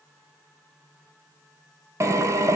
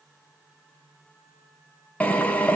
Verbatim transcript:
(no speech)